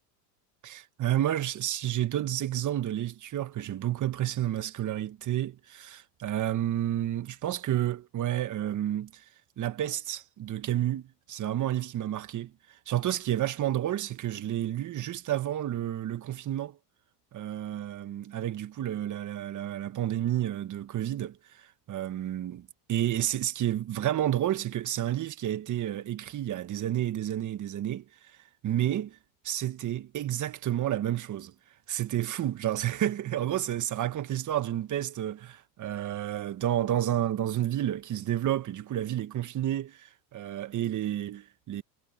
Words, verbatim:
Euh, moi, je- si j'ai d'autres exemples de lectures que j'ai beaucoup appréciées dans ma scolarité, euh, je pense que ouais, euh, La Peste de Camus, c'est vraiment un livre qui m'a marqué. Surtout, ce qui est vachement drôle, c'est que je l'ai lu juste avant le, le confinement, euh, avec du coup le- la, la, la, la pandémie euh, de Covid. Euh, et et c'est, ce qui est vraiment drôle, c'est que c'est un livre qui a été euh, écrit il y a des années et des années et des années, mais c'était exactement la même chose. C'était fou. Genre, c'est- en gros, ça, ça raconte l'histoire d'une peste euh, dans, dans un, dans une ville qui se développe et du coup la ville est confinée euh, et les,